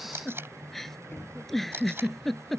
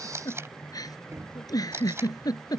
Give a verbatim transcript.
(no speech)